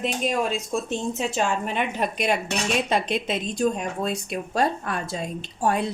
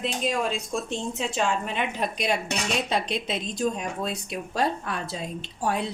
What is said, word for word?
देंगे और इसको तीन से चार मिनट ढक के रख देंगे ताकि तरी जो है वो इसके ऊपर आ जाएगी। ऑयल